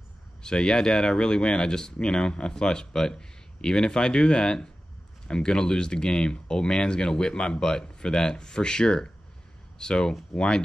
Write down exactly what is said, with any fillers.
Say, yeah, Dad, I really win. I just, you know, I flushed. But even if I do that, I'm going to lose the game. Old man's going to whip my butt for that, for sure. So why